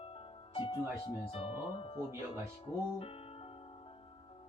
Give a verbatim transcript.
집중하시면서 호흡 이어가시고